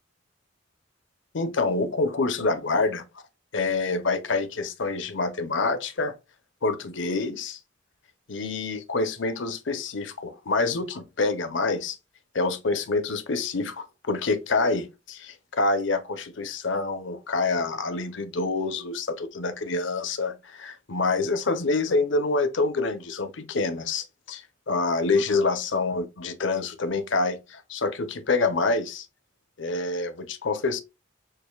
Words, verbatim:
Então, o concurso da guarda eh, vai cair questões de matemática, português e conhecimentos específicos. Mas o que pega mais é os conhecimentos específicos, porque cai, cai a Constituição, cai a, a lei do idoso, o Estatuto da Criança, mas essas leis ainda não é tão grandes, são pequenas. A legislação de trânsito também cai, só que o que pega mais, é, vou te confessar,